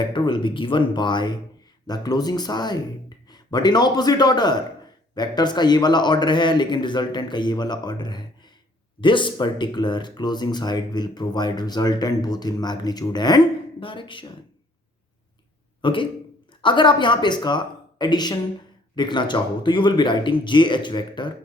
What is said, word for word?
vector will be given by the closing side, but in opposite order. Vectors का ये वाला order है, लेकिन resultant का ये वाला order है. This particular closing side will provide resultant both in magnitude and direction. Okay? अगर आप यहाँ पे इसका addition लिखना चाहो तो you will be writing J H vector